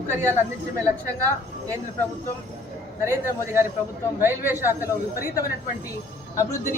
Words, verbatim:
సౌకర్యాలు అందించడమే లక్ష్యంగా కేంద్ర ప్రభుత్వం, నరేంద్ర మోదీ గారి ప్రభుత్వం రైల్వే శాఖలో విపరీతమైనటువంటి అభివృద్ధిని